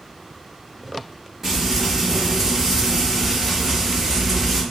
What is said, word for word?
(no speech)